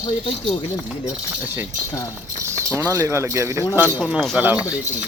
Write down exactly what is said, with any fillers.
ਭਾਈ ਭਾਈ ਚੋਕ ਲੈਂਦੀ ਹੈ। ਅੱਛਾ ਜੀ, ਹਾਂ ਸੋਹਣਾ ਲੇਵਾ ਲੱਗਿਆ ਵੀਰੇ, ਥਾਂ ਤੁਹਾਨੂੰ ਕਲਾ